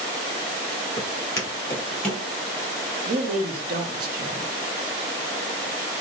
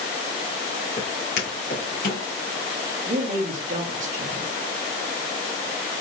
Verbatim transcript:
Real ladies don't miss children.